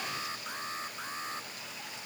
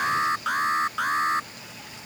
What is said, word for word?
(no speech)